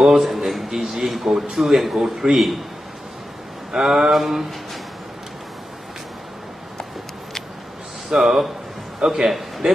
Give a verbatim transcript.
goals, and then D G goal two and goal three. Um, so, okay.